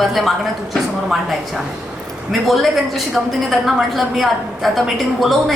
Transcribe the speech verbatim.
मागण्या तुमच्यासमोर मांडायच्या आहेत. मी बोलले त्यांच्याशी गमतीने, त्यांना म्हटलं मी आता मीटिंग बोलवू नाही